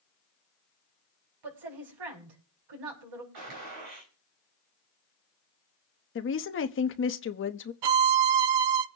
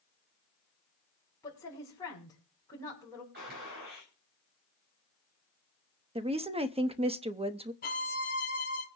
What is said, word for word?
What said his friend? Could not the little... The reason I think Mister Woods would...